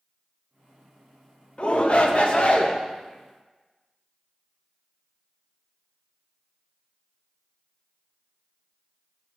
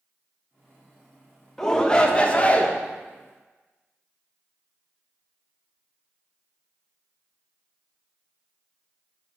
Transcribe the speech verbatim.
(no speech)